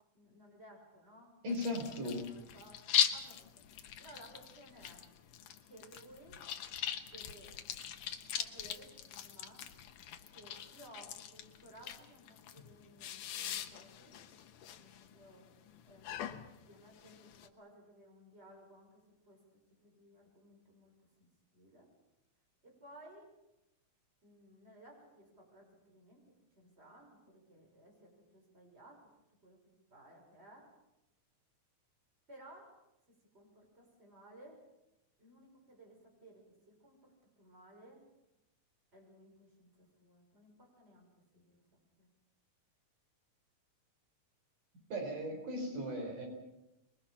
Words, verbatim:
non è detto, no? Esatto. Allora la questione è che lui deve sapere prima che io ho esplorato che non posso dire questa cosa di avere un dialogo anche su questo tipo di argomento molto sensibile. E poi mh, nelle altre ti scopro altri elementi che ce ne saranno, quelli che è sempre più sbagliato, quello che ti pare che è. Però se si comportasse male, l'unico che deve sapere che si è comportato male è lui in coscienza sua, non importa neanche se io lo sappia. Beh, questo è